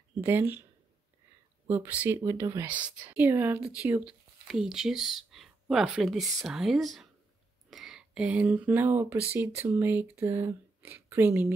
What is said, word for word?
Then we'll proceed with the rest. Here are the cubed pages, roughly this size. And now I'll proceed to make the creamy mix.